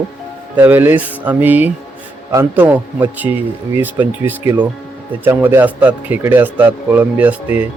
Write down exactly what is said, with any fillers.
त्यावेळेस आम्ही आणतो मच्छी वीस पंचवीस किलो. त्याच्यामध्ये असतात खेकडे असतात, कोळंबी असते,